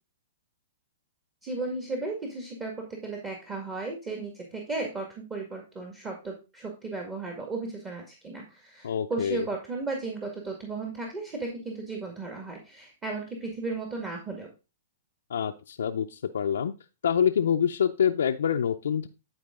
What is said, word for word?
জীবন হিসেবে কিছু স্বীকার করতে গেলে দেখা হয় যে নিচে থেকে গঠন পরিবর্তন, শব্দ শক্তি ব্যবহার বা অভিযোজন আছে কিনা। ওকে। কোষীয় গঠন বা জিনগত তথ্যবহন থাকলে সেটাকে কিন্তু জীবন ধরা হয়, এমনকি পৃথিবীর মতো না হলেও। আচ্ছা, বুঝতে পারলাম। তাহলে কি ভবিষ্যতে একবারে নতুন